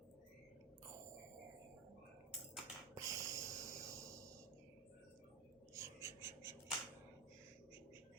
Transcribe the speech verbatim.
(no speech)